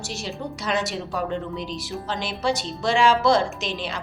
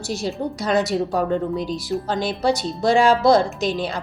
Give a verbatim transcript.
ચમચી જેટલું ધાણા જીરું પાવડર ઉમેરીશું અને પછી બરાબર તેને